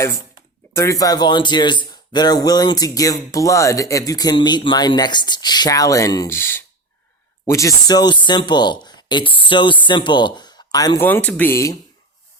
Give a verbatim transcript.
thirty-five volunteers that are willing to give blood if you can meet my next challenge, which is so simple. It's so simple. I'm going to be